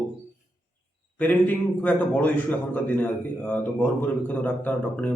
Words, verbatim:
Parenting খুব একটা বড় ইস্যু এখনকার দিনে আর কি। তো গহরপুরের বিখ্যাত ডাক্তার ডক্টর